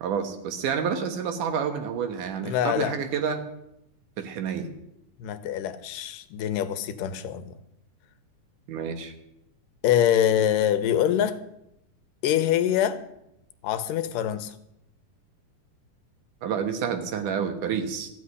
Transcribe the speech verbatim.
خلاص، بس يعني بلاش أسئلة صعبة أوي من أولها، يعني اختار لا لي حاجة لا، كده في الحنين. ما تقلقش، الدنيا بسيطة إن شاء الله. ماشي. آه بيقول لك، إيه هي عاصمة فرنسا؟ لا دي سهلة، دي سهلة أوي، باريس.